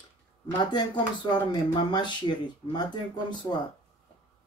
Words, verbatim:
Matin comme soir, mais maman chérie. Matin comme soir.